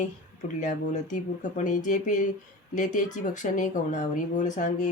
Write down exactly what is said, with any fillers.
पुढल्या बोल ती मूर्खपणे जे पेले त्याची भक्षणे कवनावरी बोल सांगे